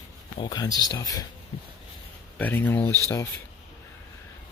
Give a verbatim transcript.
all kinds of stuff, bedding and all this stuff.